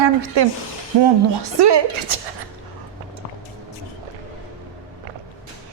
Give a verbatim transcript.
амигтай муу нус вэ гэж.